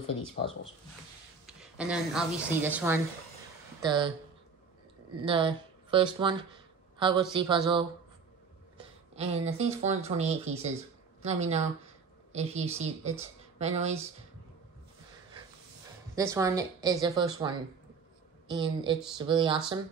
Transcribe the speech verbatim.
for these puzzles. And then obviously this one, the the first one, Hogwarts League puzzle, and I think it's four hundred twenty-eight pieces. Let me know if you see it. But anyways, this one is the first one, and it's really awesome.